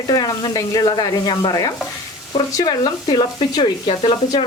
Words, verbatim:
വേണമെന്നുണ്ടെങ്കിലുള്ള കാര്യം ഞാൻ പറയാം. കുറച്ച് വെള്ളം തിളപ്പിച്ചൊഴിക്കുക. തിളപ്പിച്ച